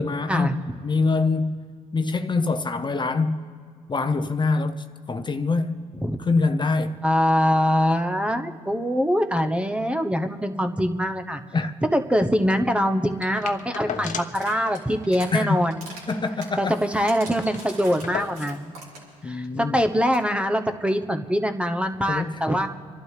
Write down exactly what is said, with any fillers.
มาอ่ะค่ะมีเงินมีเช็คเงินสดสามร้อยล้านวางอยู่ข้างหน้าแล้วของจริงด้วยขึ้นเงินได้ อ่าโอ้ยตายแล้วอยากให้มันเป็นความจริงมากเลยค่ะถ้าเกิดเกิดสิ่งนั้นกับเราจริงนะเราไม่เอาไปปั่นบาคาร่าแบบทิดแย้มแน่นอนเราจะไปใช้อะไรที่มันเป็นประโยชน์มากกว่านั้น อืสเต็ปมแรกนะคะเราจะกรีดก่อนกรีดดังๆลั่นบ้านกรี๊ดแต่ว่า